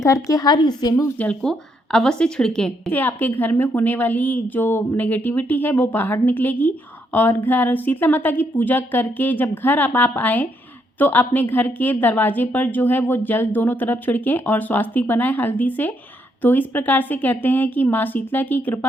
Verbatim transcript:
घर के हर हिस्से में उस जल को अवश्य छिड़कें। इससे आपके घर में होने वाली जो नेगेटिविटी है वो बाहर निकलेगी। और घर शीतला माता की पूजा करके जब घर आप आप आएँ तो अपने घर के दरवाजे पर जो है वो जल दोनों तरफ छिड़कें और स्वास्तिक बनाएं हल्दी से। तो इस प्रकार से कहते हैं कि माँ शीतला की कृपा